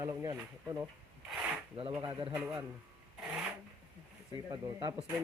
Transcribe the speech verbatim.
Halo niyan. Ito no. Dalawa kagad haluan. Sipag oh. Tapos may